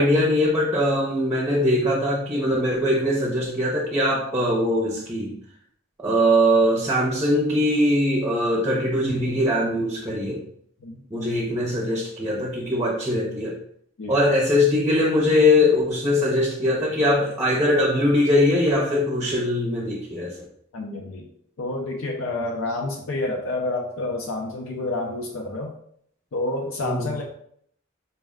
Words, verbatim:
Idea नहीं है but अ, मैंने देखा था कि मतलब मेरे को एक ने सजेस्ट किया था कि आप अ, वो इसकी सैमसंग की थर्टी टू जी बी की रैम यूज करिए। मुझे एक ने सजेस्ट किया था क्योंकि वो अच्छी रहती है। जी। और एस एस डी के लिए मुझे उसने सजेस्ट किया था कि आप आइदर डब्ल्यू डी जाइए या फिर क्रूशल में देखिए ऐसा। हाँ जी, हाँ जी। तो देखिए, रैम्स पे ये रहता है, अगर आप सैमसंग की कोई रैम यूज कर रहे हो तो सैमसंग हम्म।